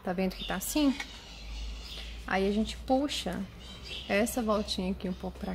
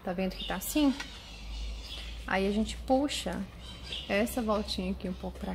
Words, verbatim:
Tá vendo que tá assim? Aí a gente puxa essa voltinha aqui um pouco pra